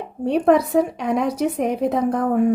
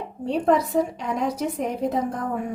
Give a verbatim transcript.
మీ person energies ఏ విధంగా ఉన్నాయి,